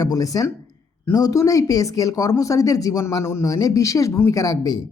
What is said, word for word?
বলেছেন, নতুন এই পে স্কেল কর্মচারীদের জীবনমান উন্নয়নে বিশেষ ভূমিকা রাখবে।